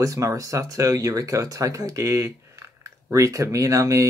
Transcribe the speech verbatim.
Liz Murasato, Yuriko Takagi, Rika Minami,